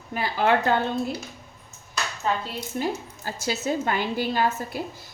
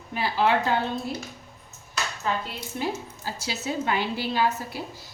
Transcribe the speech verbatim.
मैं और डालूँगी ताकि इसमें अच्छे से बाइंडिंग आ सके।